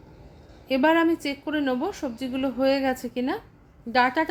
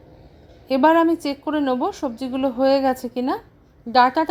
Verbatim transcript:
এবার আমি চেক করে নেব সবজিগুলো হয়ে গেছে কিনা। ডাঁটাটা